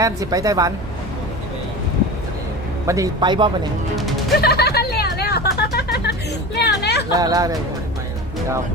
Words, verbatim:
แอนสิไปไต้หวันวันนี้ไปบ่วันนี้แล้วแล้วแล้วแล้วแล้วเลย